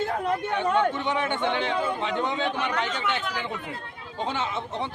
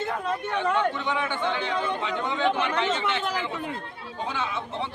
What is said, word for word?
পুরবারে এটা স্যালারি মাঝে মাঝে তোমার বাইক একটা অ্যাক্সিডেন্ট করছে ওখানে